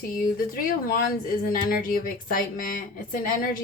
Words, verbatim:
To you, the Three of Wands is an energy of excitement. It's an energy